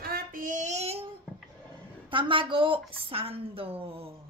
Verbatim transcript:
ating tamago sando.